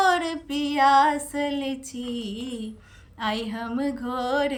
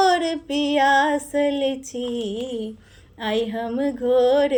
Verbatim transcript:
और पियासल छी, आइ हम घोर